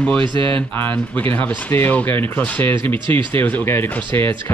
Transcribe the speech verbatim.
boys in, and we're going to have a steel going across here. There's going to be two steels that will go across here to